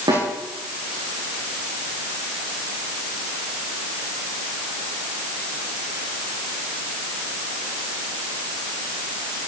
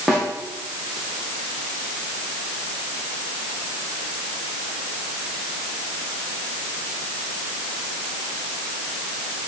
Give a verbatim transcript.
(no speech)